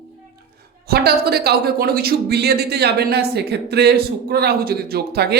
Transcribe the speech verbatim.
হঠাৎ করে কাউকে কোনো কিছু বিলিয়ে দিতে যাবেন না, সেক্ষেত্রে শুক্র রাহু যদি যোগ থাকে